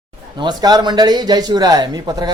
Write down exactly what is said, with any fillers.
नमस्कार मंडळी, जय शिवराय. मी पत्रकार